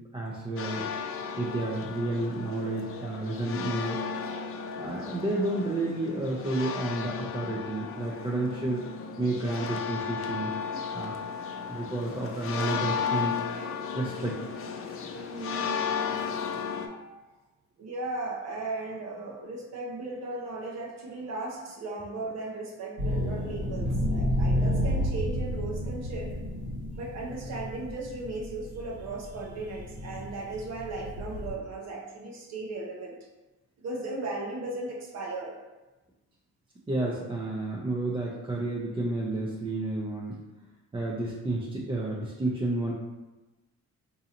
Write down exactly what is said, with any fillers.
as well with their real knowledge, uh, listen more. Uh, they don't really uh, solely on the authority. Like credentials may grant this position uh, because of the knowledge and respect. Yeah, and uh, respect built on knowledge actually lasts longer than respect built on labels. Like titles can change and roles can shift, but understanding just remains useful across continents, and that is why lifelong learners actually stay relevant because their value doesn't expire. Yes, uh, moreover, that career became a less linear one. Uh, this insti- uh, distinction one